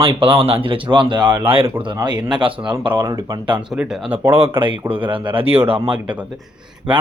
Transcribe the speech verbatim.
இப்போ தான் வந்து அஞ்சு லட்ச ரூபா அந்த லாயர் கொடுத்ததுனால என்ன காசு இருந்தாலும் பரவாயில்ல இப்படி பண்ணிட்டான்னு சொல்லிட்டு அந்த புடவை கடைக்கு கொடுக்குற அந்த ரதியோட அம்மா கிட்ட வந்து